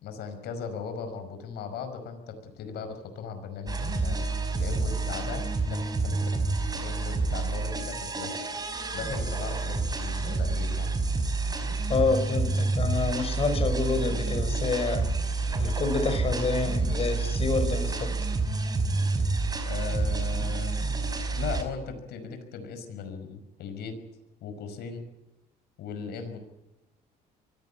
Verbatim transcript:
مثلا كذا بوابة مربوطين مع بعض، فانت بتبتدي بقى بتحطهم على البرنامج الانبوت بتاع ده ده الانبوت بتاع ده اه فهمتك. انا ما اشتغلتش على الجلود قبل كده، بس هي الكود بتاعها زي زي السي ولا بالظبط؟ لا، هو انت بتكتب اسم الجيت وقوسين والانبوت